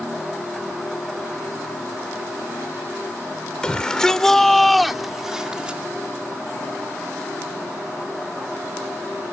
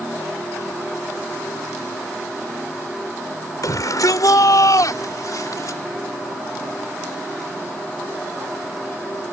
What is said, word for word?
Come on!